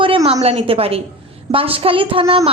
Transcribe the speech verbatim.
করে মামলা নিতে পারি। বাঁশখালী থানা